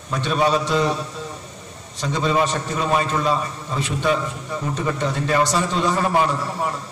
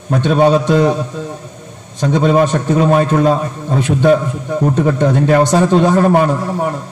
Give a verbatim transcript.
മറ്റൊരു ഭാഗത്ത് സംഘപരിവാർ ശക്തികളുമായിട്ടുള്ള വിശുദ്ധ കൂട്ടുകെട്ട്. അതിന്റെ അവസാനത്തെ ഉദാഹരണമാണ്